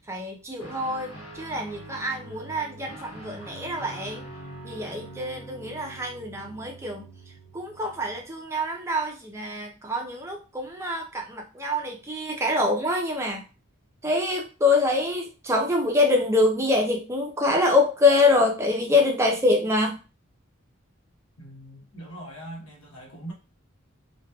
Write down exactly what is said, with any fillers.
phải chịu thôi, chứ làm gì có ai muốn danh phận vợ nể đâu bạn. Vì vậy cho nên tôi nghĩ là hai người đó mới kiểu cũng không phải là thương nhau lắm đâu, chỉ là có những lúc cũng cạnh mặt nhau này kia, cãi lộn á, nhưng mà thấy tôi thấy sống trong một gia đình được như vậy thì cũng khá là ok rồi, tại vì gia đình tài phiệt mà. Ừm, đúng rồi á, nên tôi thấy cũng